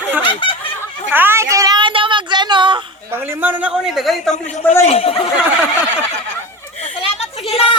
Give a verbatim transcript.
Ay, kailangan daw mag-ano. Panglima na ako ni, dagay, tampil sa balay. Salamat sa gila.